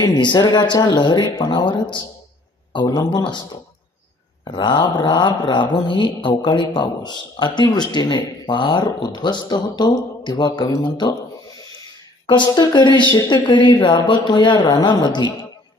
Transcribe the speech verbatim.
निसर्गाच्या लहरीपणावरच अवलंबून असतो. राब राब राबूनही अवकाळी पाऊस अतिवृष्टीने पार उद्ध्वस्त होतो. तेव्हा कवी म्हणतो, कष्टकरी शेतकरी राबतो या रानामध्ये,